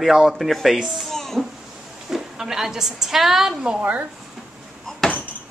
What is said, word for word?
Be all up in your face. I'm going to add just a tad more.